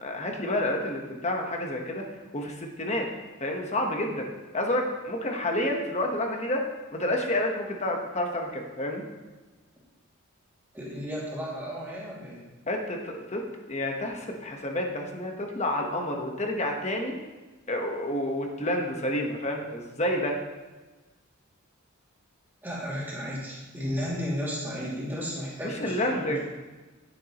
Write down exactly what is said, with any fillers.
هات لي بقى الالات اللي بتعمل حاجه زي كده وفي الستينات، فاهمني؟ صعب جدا. عايز اقول لك ممكن حاليا في الوقت اللي احنا فيه ده ما تلاقيش فيه الات ممكن تعرف تعمل كده، فاهمني؟ اللي هي طلعت على القمر هي ولا ايه؟ انت يعني تحسب حسابات بحيث انها تطلع على القمر وترجع تاني وتلاند سليمه، فاهم ازاي ده؟ لا على فكره عادي، اللاندنج يا اسطى عادي، انت بس محتاج مش اللاندنج